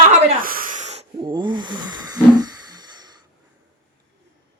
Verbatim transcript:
হবে না।